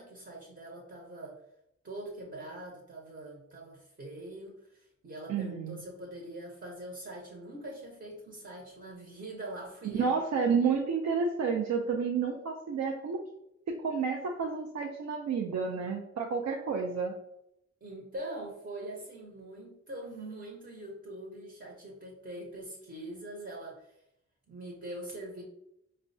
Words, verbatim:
que o site dela tava todo quebrado, tava, tava feio, e ela perguntou se Uhum. eu poderia fazer o site. Eu nunca tinha feito um site na vida, lá fui eu. Nossa, é muito interessante. Eu também não faço ideia como que se começa a fazer um site na vida, né? Para qualquer coisa. Então, foi assim, muito, muito YouTube, ChatGPT e pesquisas. Ela me deu o serviço